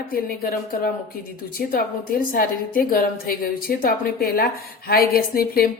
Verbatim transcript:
તેલને ગરમ કરવા મૂકી દીધું છે. તો આપણું તેલ સારી રીતે ગરમ થઈ ગયું છે. તો આપણે પહેલા હાઈ ગેસની ફ્લેમ